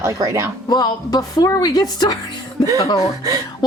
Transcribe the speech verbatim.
like right now. Well, before we get started though,